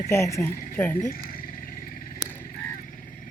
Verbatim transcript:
చూడండి.